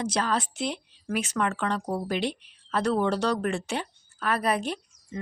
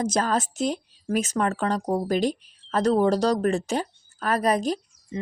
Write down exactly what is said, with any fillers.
ಜಾಸ್ತಿ ಮಿಕ್ಸ್ ಮಾಡ್ಕೊಳಕ್ಕೆ ಹೋಗಬೇಡಿ, ಅದು ಒಡೆದೋಗ್ಬಿಡುತ್ತೆ. ಹಾಗಾಗಿ